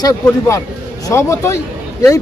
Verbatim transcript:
পরিবার সবতই এই